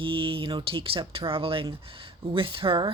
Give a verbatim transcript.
He, you know, takes up traveling with her.